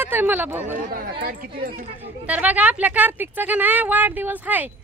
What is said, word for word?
मला बघून. तर बघा आपल्या कार्तिकचा का नाही वाढदिवस आहे